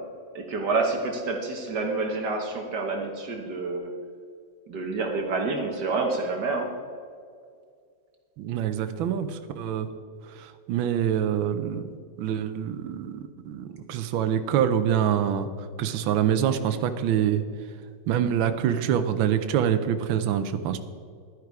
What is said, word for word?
Et que voilà, si petit à petit, si la nouvelle génération perd l'habitude de, de lire des vrais livres, on ne sait rien, on ne sait jamais. Hein. Exactement, parce que, euh, mais euh, le- le- que ce soit à l'école ou bien que ce soit à la maison, je pense pas que les, même la culture de la lecture elle est plus présente, je pense.